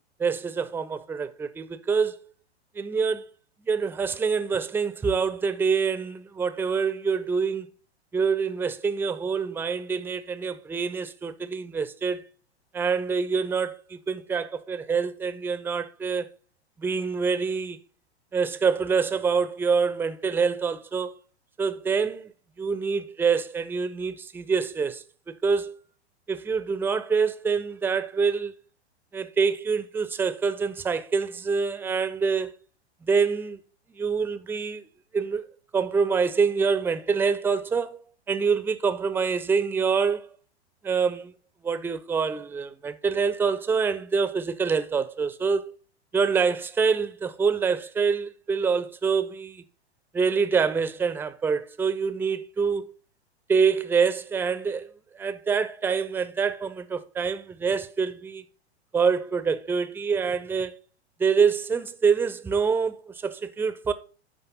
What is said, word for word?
Rest is a form of productivity, because in your you're hustling and bustling throughout the day, and whatever you're doing, you're investing your whole mind in it, and your brain is totally invested, and uh, you're not keeping track of your health, and you're not uh, being very uh, scrupulous about your mental health also. So then you need rest, and you need serious rest, because if you do not rest, then that will uh, take you into circles and cycles, uh, and uh, then you will be in compromising your mental health also, and you will be compromising your um, what do you call uh, mental health also, and your physical health also. So your lifestyle, the whole lifestyle, will also be really damaged and hampered. So you need to take rest, and at that time, at that moment of time, rest will be called productivity. And uh, there is, since there is no substitute for